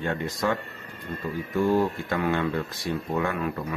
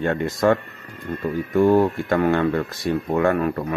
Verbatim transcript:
ya desot. Untuk itu kita mengambil kesimpulan untuk